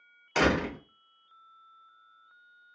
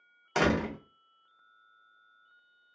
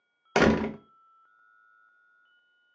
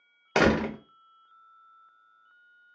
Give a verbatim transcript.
(no speech)